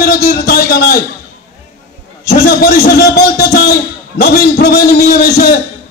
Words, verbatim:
বিরোধীর জায়গা নাই। শেষে পরিশেষে বলতে চাই, নবীন প্রবীণ মিলেমিশে